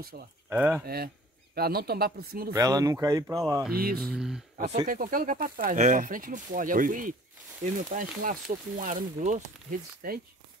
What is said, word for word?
É? É. Pra ela não tombar por cima do fio. Pra ela não cair pra lá. Isso. Hum. Ela pode cair em qualquer lugar pra trás, é. Mas pra frente não pode. Aí eu fui, eu e meu pai, a gente laçou com um arame grosso, resistente.